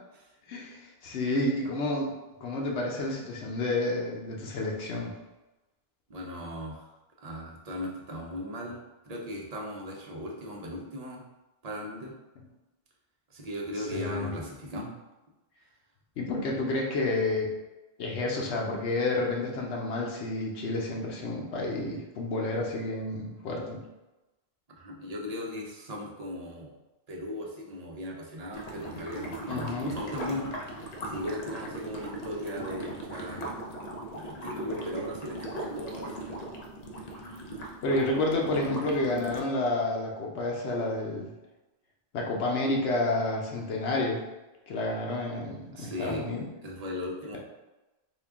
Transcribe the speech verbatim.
Sí, ¿y cómo, cómo te parece la situación de, de tu selección? Bueno, ah, actualmente estamos muy mal. Creo que estamos, de hecho, último, penúltimo para el Mundial. Así que yo creo que ya no Sí. clasificamos. ¿Y por qué tú crees que es eso? O sea, ¿por qué de repente están tan mal si Chile siempre ha sido un país futbolero así bien fuerte? Ajá. Yo creo que somos como Perú, así como bien apasionados, pero en realidad no, no, no Ujú. somos así. Ni siquiera tenemos así como un equipo que alegue buscar el título, pero aún así les tenemos como afición. Pero yo recuerdo, por ejemplo, que ganaron la, la Copa esa, la del, la Copa América Centenario, que la ganaron en, en Estados Sí, Unidos. ese fue el último.